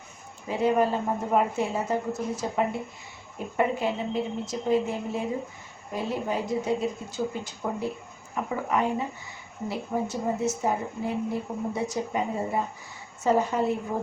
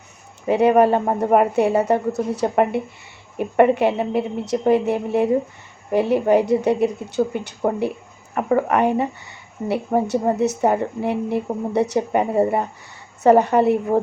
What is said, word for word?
వేరే వాళ్ళ మందు వాడితే ఎలా తగ్గుతుంది చెప్పండి? ఇప్పటికైనా మీరు మించిపోయింది ఏమీ లేదు, వెళ్ళి వైద్యుడి దగ్గరికి చూపించుకోండి. అప్పుడు ఆయన నీకు మంచి మంది ఇస్తాడు. నేను నీకు ముందే చెప్పాను కదరా, సలహాలు ఇవ్వద్దు